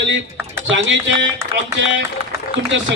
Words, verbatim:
सांगायचे आमच्या तुमच्या